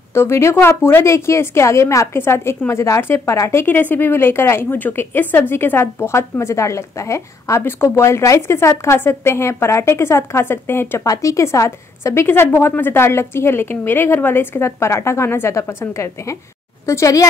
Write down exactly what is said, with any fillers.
तो वीडियो को आप पूरा देखिए। इसके आगे मैं आपके साथ एक मज़ेदार से पराठे की रेसिपी भी लेकर आई हूँ, जो कि इस सब्जी के साथ बहुत मज़ेदार लगता है। आप इसको बॉइल्ड राइस के साथ खा सकते हैं, पराठे के साथ खा सकते हैं, चपाती के साथ, सभी के साथ बहुत मज़ेदार लगती है। लेकिन मेरे घर वाले इसके साथ पराठा खाना ज़्यादा पसंद करते हैं। तो चलिए